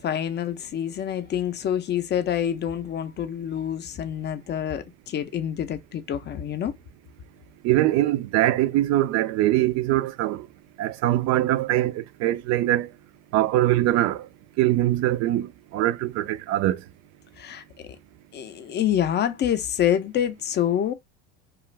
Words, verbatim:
final season, I think so. He said, I don't want to lose another kid indirectly to her, you know? Even in that episode, that very episode, some at some point of time, it felt like that Hopper will gonna kill himself in order to protect others. Y- Yeah, they said it so.